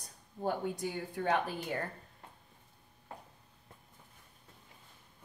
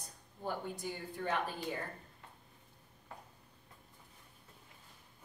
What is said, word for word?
what we do throughout the year.